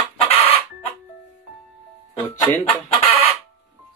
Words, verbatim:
ochenta,